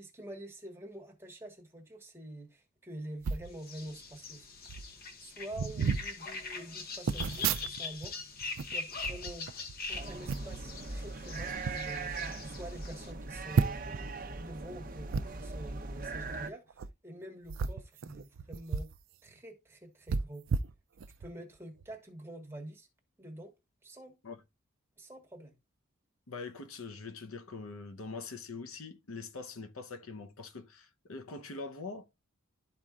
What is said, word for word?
Ce qui m'a laissé vraiment attaché à cette voiture, c'est qu'elle est vraiment, vraiment spacieuse. Soit au niveau du, du passager, c'est un bon, il y a vraiment un espace très très grand, soit les personnes qui sont devant, qui sont dans les sièges arrière, et même le coffre, il est vraiment très très très grand. Tu peux mettre quatre grandes valises dedans, sans, Ouais. sans problème. Bah écoute, je vais te dire que euh, dans ma C C aussi, l'espace, ce n'est pas ça qui manque. Parce que euh, quand tu la vois,